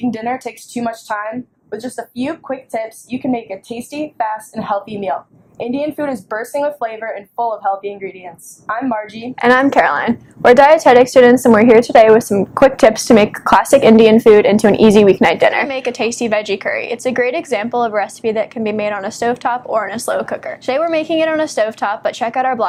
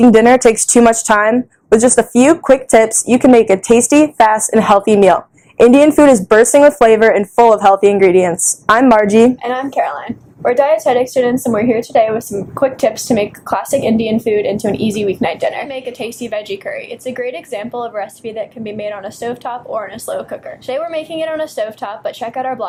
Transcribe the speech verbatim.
Dinner takes too much time. With just a few quick tips, you can make a tasty, fast, and healthy meal. Indian food is bursting with flavor and full of healthy ingredients. I'm Margie. And I'm Caroline. We're dietetic students and we're here today with some quick tips to make classic Indian food into an easy weeknight dinner. Make a tasty veggie curry. It's a great example of a recipe that can be made on a stovetop or in a slow cooker. Today we're making it on a stovetop, but check out our blog